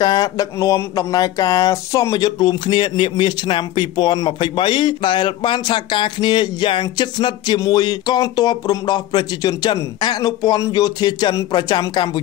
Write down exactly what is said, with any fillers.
ការដឹកនាំដំណើរការសមយុទ្ធរួមគ្នានាមាសឆ្នាំពីរពាន់ម្ភៃបីដែលបានសហការគ្នាយ៉ាងជិតស្និទ្ធជាមួយកងទ័ពរំដោះប្រជាជនចិនអនុព័ន្ធយោធាចិនប្រចាំកម្ពុជា